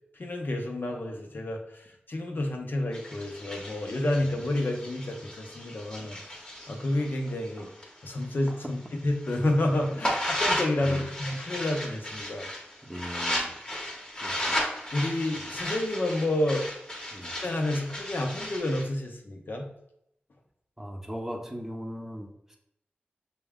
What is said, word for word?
피는 계속 나고 해서 제가 지금도 상처가 있고 해서 뭐 여자니까 머리가 있으니까 괜찮습니다만 아, 그게 굉장히 섬찟, 섬찟했던 합병증이라는 표현을 했습니다. 음. 우리 선생님은 뭐 식당하면서 크게 아픈 적은 없으셨습니까? 아, 저 같은 경우는